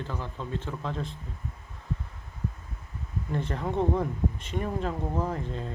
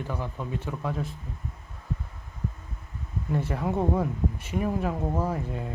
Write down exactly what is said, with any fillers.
다가 더 밑으로 빠질 수도 있고. 근데 이제 한국은 신용잔고가 이제